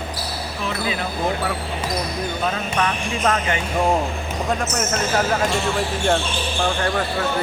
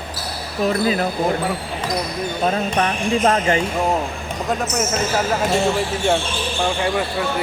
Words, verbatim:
Corny, no? Oo, parang corny. No? Parang pa, hindi bagay. Oo. Maganda pa yung salita lang, kasi hindi maintindihan. Parang sa iba,